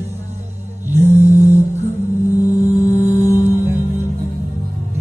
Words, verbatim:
(no speech)